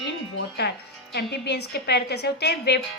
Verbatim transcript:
In water. Amphibians के पैर कैसे होते हैं? वेब